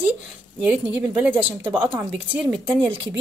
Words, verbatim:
يا ريت نجيب البلدي عشان بتبقى اطعم بكتير من التانية الكبيرة.